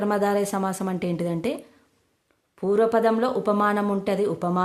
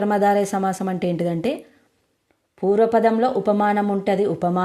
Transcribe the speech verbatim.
కర్మధారయ సమాసం అంటే ఏంటిదంటే పూర్వపదంలో ఉపమానం ఉంటుంది, ఉపమా